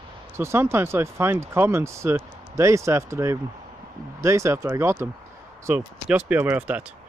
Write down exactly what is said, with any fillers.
So sometimes I find comments uh, days after they days after I got them. So just be aware of that.